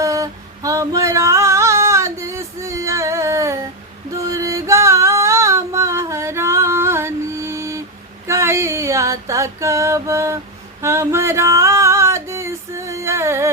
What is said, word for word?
हमरा दिसिए दुर्गा महारानी कहिया तकब हमरा दिसिए।